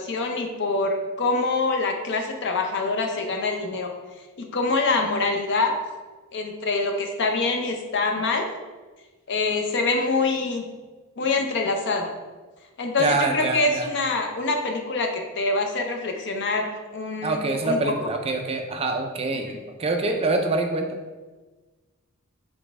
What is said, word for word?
y por cómo la clase trabajadora se gana el dinero y cómo la moralidad entre lo que está bien y está mal eh, se ve muy, muy entrelazada. Entonces ya, yo creo ya, que ya. es una, una película que te va a hacer reflexionar un Ah, ok, es una un película, poco. ok, ok, ajá, ok, ok, ok, lo voy a tomar en cuenta.